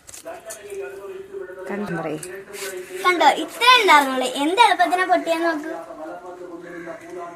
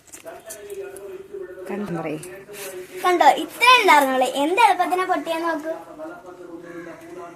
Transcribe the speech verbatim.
കണ്ടോ, ഇത്ര ഉണ്ടായിരുന്നുള്ളൂ. എന്ത് എളുപ്പത്തിനാ പൊട്ടിയാന്ന് നോക്ക്.